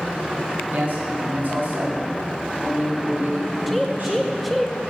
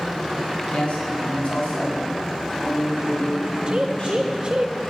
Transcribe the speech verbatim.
Yes, and it's all set up. Cheap, cheap, cheap.